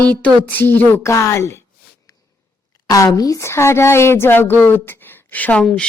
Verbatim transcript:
আমি তো চিরকাল, আমি ছাড়া এ জগৎ সংসার